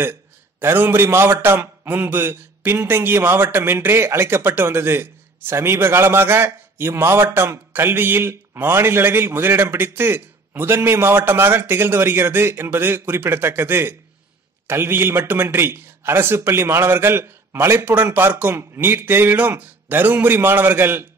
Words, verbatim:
தருமபுரி மாவட்டம் முன்பு பின்தங்கிய மாவட்டம் என்றே அழைக்கப்பட்டு வந்தது. சமீப காலமாக இம்மாவட்டம் கல்வியில் மாநில அளவில் முதலிடம் பிடித்து முதன்மை மாவட்டமாக திகழ்ந்து வருகிறது என்பது குறிப்பிடத்தக்கது. கல்வியில் மட்டுமின்றி அரசு பள்ளி மாணவர்கள் மலைப்புடன் பார்க்கும் நீட் தேர்விலும் தருமபுரி மாணவர்கள்